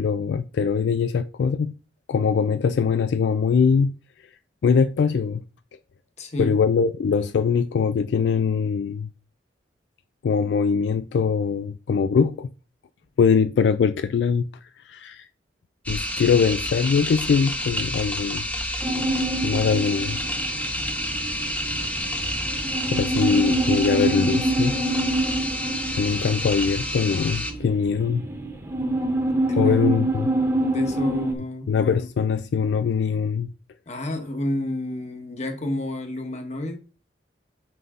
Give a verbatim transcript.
los asteroides y esas cosas, como cometas se mueven así como muy, muy despacio, pero Sí, igual lo- los ovnis como que tienen como movimiento como brusco, pueden ir para cualquier lado. Y quiero pensar yo que sí he visto alguno, más de alguna vez, pero así como ya ver luces en un campo abierto, no, qué miedo. O ver un, de eso una como... persona así, un ovni, un... Ah, un... ya como el humanoide.